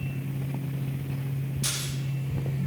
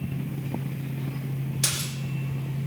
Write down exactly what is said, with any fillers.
(no speech)